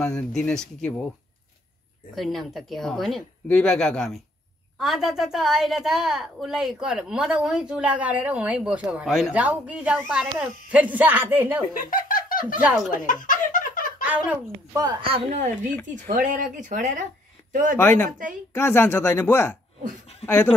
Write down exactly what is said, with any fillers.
दिनेश कि के भयो खै नाम त के हो भने दुई बा गएको हामी आधा त त अहिले त उलाई कर म त उही चुला गाडेर उही बस्यो भने जाऊ कि जाऊ पारेको फेरि जाँदैन जाऊ भनेको आफ्नो आफ्नो रीति छोडेर कि छोडेर त्यो चाहिँ कहाँ जान्छ त हैन बुवा